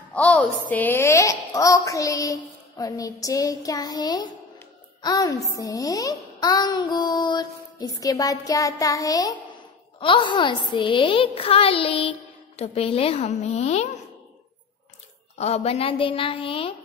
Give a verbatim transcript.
ओ से ओखली, और नीचे क्या है, अं से अंगूर। इसके बाद क्या आता है, अह से खाली। तो पहले हमें अ बना देना है।